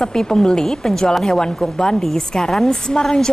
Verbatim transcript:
Sepi pembeli, penjualan hewan kurban di Sekarang, Semarang, Jawa